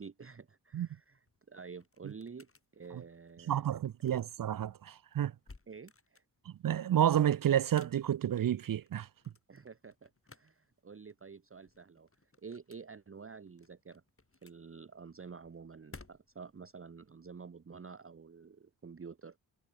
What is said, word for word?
في طيب قول لي آه... شاطر في الكلاس صراحة. ايه معظم الكلاسات دي كنت بغيب فيها. قول لي طيب سؤال سهل اهو، ايه ايه انواع الذاكره في الانظمه عموما، سواء مثلا انظمه مضمونه او الكمبيوتر؟